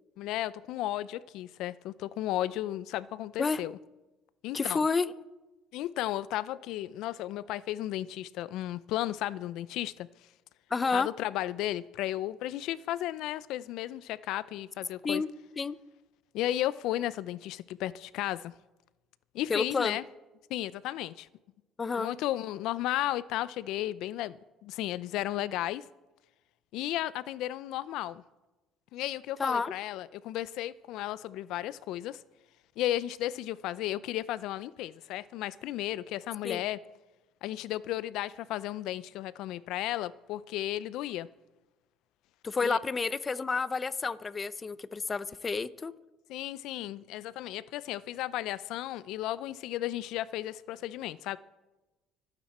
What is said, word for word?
Mulher, eu tô com ódio aqui, certo? Eu tô com ódio, sabe o que Ué, aconteceu? que Então, foi? então, eu tava aqui. Nossa, o meu pai fez um dentista, um plano, sabe, de um dentista, lá do Aham. trabalho dele, pra eu, pra gente fazer, né, as coisas mesmo, check-up e fazer coisa. Sim, sim. E aí eu fui nessa dentista aqui perto de casa e Pelo fiz, plano. né? Sim, exatamente. Aham. Muito normal e tal, cheguei bem, le- sim, eles eram legais e a- atenderam normal. E aí, o que eu falei Tá. pra ela, eu conversei com ela sobre várias coisas. E aí a gente decidiu fazer, eu queria fazer uma limpeza, certo? Mas primeiro que essa Sim. mulher, a gente deu prioridade pra fazer um dente que eu reclamei pra ela, porque ele doía. Tu foi lá E primeiro e fez uma avaliação pra ver assim o que precisava ser feito. sim, sim, exatamente. É porque assim, eu fiz a avaliação e logo em seguida a gente já fez esse procedimento, sabe?